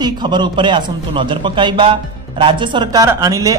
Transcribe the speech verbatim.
खबर उपरे आसंतु नजर पकाइबा। राज्य सरकार आनिले